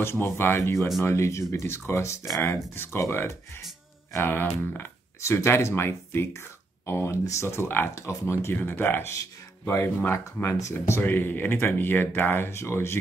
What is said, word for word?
much more value and knowledge will be discussed and discovered. Um, so that is my take on The Subtle Art of Not Giving a Dash by Mark Manson. Sorry, anytime you hear dash or